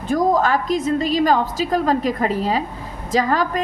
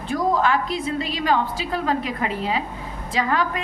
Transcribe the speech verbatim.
जो आपकी ज़िंदगी में ऑब्स्टिकल बन के खड़ी हैं, जहाँ पे